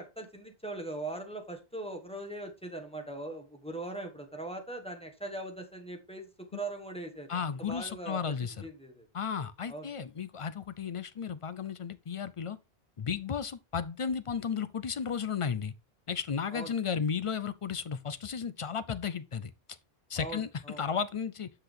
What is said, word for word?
రక్తాన్ని చిందిచ్చేవాళ్ళుగా. వారంలో ఫస్టు ఒకరోజే వచ్చేదనమాట. ఓ గురువారం ఎప్పుడో. తర్వాత దాన్ని ఎక్స్‌ట్రా జబర్దస్త్ అని జెప్పేసి శుక్రవారం గూడా యేసారు. ఆ! అంత గురు, బాగా శుక్రవారాలు చేశారు. ప్రసిద్ధిచెందిందది. ఆ! అయితే అవును. మీకు అదొకటి నెక్స్ట్ మీరు బాగా గమనించండి టీఆర్‌పీలో 'బిగ్ బాస్' పద్దెనిమిది పంతొమ్మిదిలో కొట్టేసిన రోజులున్నాయండి. నెక్స్ట్ అవును. 'నాగార్జున' గారి 'మీలో ఎవరు కోటీశ్వరుడు' ఫస్ట్ సీజన్ చాలా పెద్ద హిట్ అది. సెకండ్ అవును. అవును. తర్వాత నుంచి